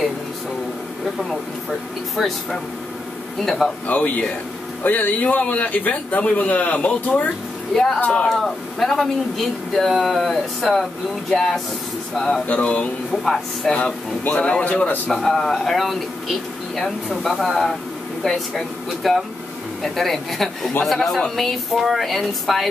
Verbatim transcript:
So, we're promoting for it first from in the vault. Oh yeah. Oh yeah, yun yung mga event, dami mga mall tour? Yeah, uh, meron kaming gig uh, sa Blue Jazz uh, Karong bukas. Uh, mga so, lawas yung oras lang? Uh, around eight p m So baka you guys can, could come. Ito rin. At saka sa May four and five